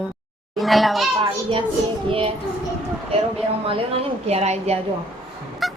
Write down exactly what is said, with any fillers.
વિનાલા પપ્પા આવી ગયા છે કે એરો બેરોમાં લેવાનો છે ને ઘેર આવી ગયા જો